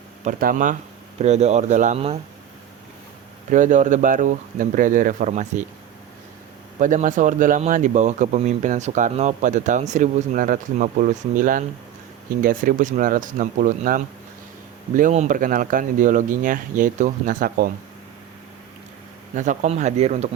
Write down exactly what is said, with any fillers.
Pertama, periode Orde Lama, periode Orde Baru, dan periode Reformasi. Pada masa Orde Lama di bawah kepemimpinan Soekarno pada tahun seribu sembilan ratus lima puluh sembilan hingga seribu sembilan ratus enam puluh enam, beliau memperkenalkan ideologinya yaitu Nasakom. Nasakom hadir untuk